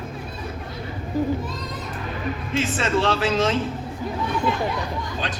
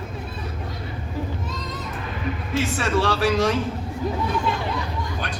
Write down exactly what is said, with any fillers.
He said lovingly. What?